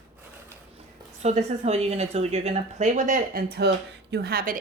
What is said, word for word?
So this is how you're going to do. You're going to play with it until you have it